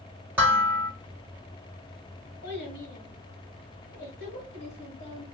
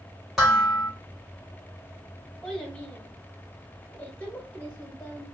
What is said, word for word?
Hola, mira, estamos presentando